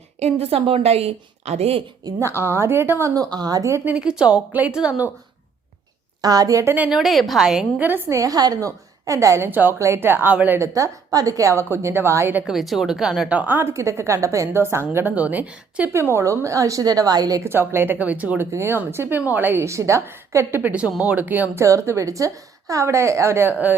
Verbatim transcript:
എന്ത് സംഭവം ഉണ്ടായി? അതെ, ഇന്ന് ആദ്യേട്ടൻ വന്നു. ആദ്യേട്ടൻ എനിക്ക് ചോക്ലേറ്റ് തന്നു. ആദ്യേട്ടൻ എന്നോട് ഭയങ്കര സ്നേഹമായിരുന്നു. എന്തായാലും ചോക്ലേറ്റ് അവളെടുത്ത് പതുക്കെ അവ കുഞ്ഞിൻ്റെ വായിലൊക്കെ വെച്ച് കൊടുക്കുകയാണ് കേട്ടോ. ആദ്യക്ക് ഇതൊക്കെ കണ്ടപ്പോൾ എന്തോ സങ്കടം തോന്നി. ചിപ്പിമോളും ഇഷിതയുടെ വായിലേക്ക് ചോക്ലേറ്റൊക്കെ വെച്ച് കൊടുക്കുകയും ചിപ്പിമോളെ ഇഷിത കെട്ടിപ്പിടിച്ച് ഉമ്മ കൊടുക്കുകയും ചേർത്ത് പിടിച്ച് അവിടെ അവർ